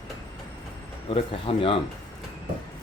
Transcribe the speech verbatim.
이렇게 하면